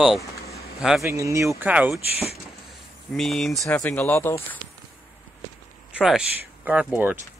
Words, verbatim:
Well, having a new couch means having a lot of trash, cardboard.